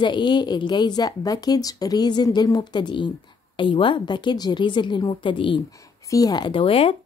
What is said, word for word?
ايه الجايزة باكج ريزن للمبتدئين. ايوه باكج ريزن للمبتدئين، فيها ادوات